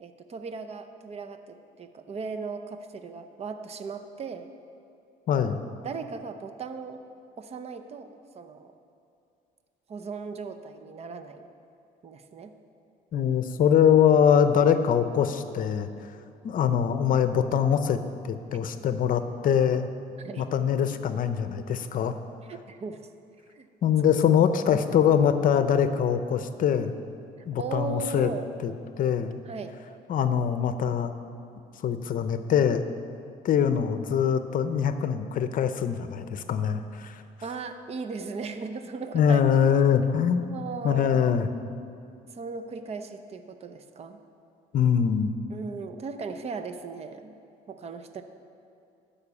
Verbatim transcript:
えっと、扉が、扉がってっていうか、上のカプセルがわーっと閉まって、はい。誰かがボタンを押さないと、その、保存状態にならないんですね。えーそれは誰か起こして、あの、お前ボタン押せって言って押してもらって、また寝るしかないんじゃないですか。ほんで、その起きた人がまた誰かを起こして、ボタンを押せってお言って、ー、はい。あの、またそいつが寝てっていうのをずーっとにひゃくねん繰り返すんじゃないですかね。ああ、いいですね。そのえ答え。ええああ、えその繰り返しっていうことですか？うん。うん、確かにフェアですね。他の人